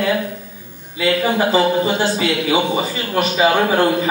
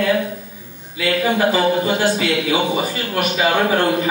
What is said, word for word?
لكن دقوق بتودس بيك وفي مشكلة